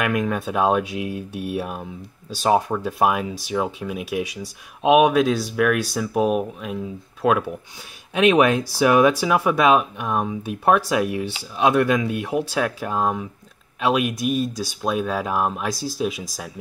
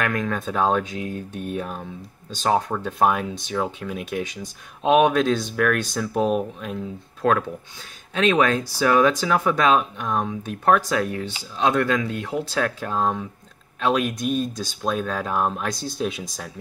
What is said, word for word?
programming methodology, the, um, the software-defined serial communications. All of it is very simple and portable. Anyway, so that's enough about um, the parts I use, other than the Holtec um, L E D display that um, I C Station sent me.